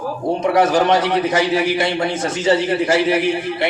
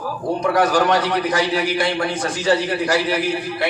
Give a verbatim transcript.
ओम प्रकाश वर्मा जी की दिखाई देगी, कहीं मनीष ससीजा जी की दिखाई देगी, कहीं